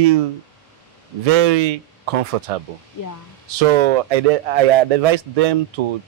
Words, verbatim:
feel very comfortable. Yeah. So I, I advised them to